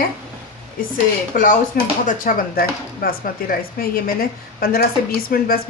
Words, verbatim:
इससे पुलाव इसमें बहुत अच्छा बनता है बासमती राइस में। ये मैंने पंद्रह से बीस मिनट बस